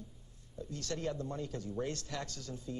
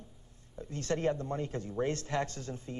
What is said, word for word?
He said he had the money because he raised taxes and fees.